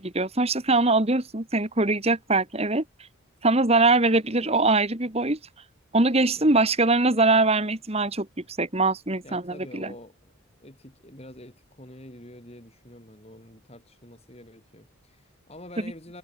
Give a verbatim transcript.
gidiyor. Sonuçta sen onu alıyorsun. Seni koruyacak belki, evet. Sana zarar verebilir. O ayrı bir boyut. Onu geçtim. Başkalarına zarar verme ihtimali çok yüksek. Masum Ya insanlara tabii bile. o etik biraz etik konuya giriyor diye düşünüyorum ben de. Onun bir tartışılması gerekiyor. Ama ben Tabii evcil